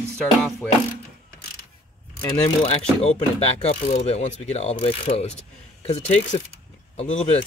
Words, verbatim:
to start off with. And then we'll actually open it back up a little bit once we get it all the way closed. Because it takes a, a little bit of